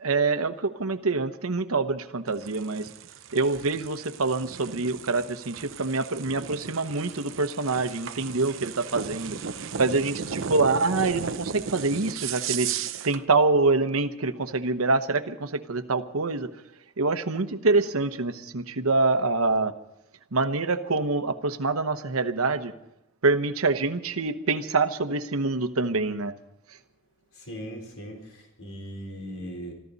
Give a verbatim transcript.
É, é o que eu comentei antes, tem muita obra de fantasia, mas eu vejo você falando sobre o caráter científico, me, apro- me aproxima muito do personagem, entender o que ele tá fazendo. Faz a gente estipular, ah, ele não consegue fazer isso, já que ele tem tal elemento que ele consegue liberar, será que ele consegue fazer tal coisa? Eu acho muito interessante nesse sentido a, a maneira como aproximar da nossa realidade permite a gente pensar sobre esse mundo também, né? Sim, sim. E